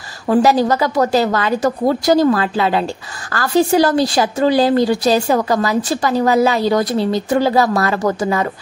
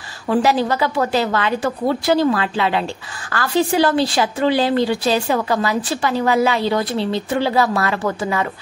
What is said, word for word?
ఉండనివ్వకపోతే వారితో కూర్చొని మాట్లాడండి. ఆఫీసులో మీ శత్రువులే మీరు చేసే ఒక మంచి పని వల్ల ఈరోజు మీ మిత్రులుగా మారబోతున్నారు.